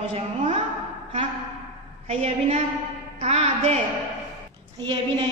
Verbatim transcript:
جمعوها. ها هيا بنا. أعداء. هيا بنا.